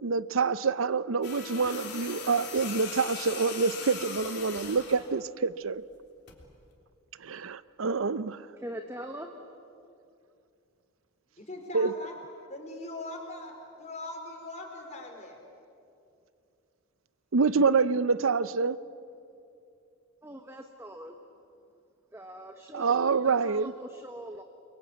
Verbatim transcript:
Natasha, I don't know which one of you uh, is Natasha on this picture, but I'm going to look at this picture. Um, Can I tell her? You can tell her. The New Yorker, there are all New Yorkers on there. Which one are you, Natasha? Oh, vest on. Uh, all right.